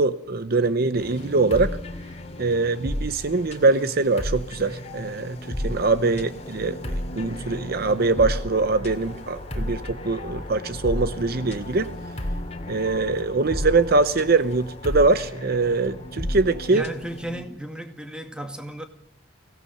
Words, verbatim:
dönemiyle ilgili olarak B B C'nin bir belgeseli var. Çok güzel. Türkiye'nin A B ile uyum süreci, A B'ye başvuru, A B'nin bir toplu parçası olma süreciyle ilgili. Onu izlemeni tavsiye ederim. YouTube'da da var. Türkiye'deki yani Türkiye'nin Gümrük Birliği kapsamında